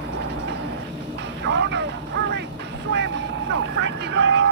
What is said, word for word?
Oh no! Hurry! Swim! No, Frankie, buddy!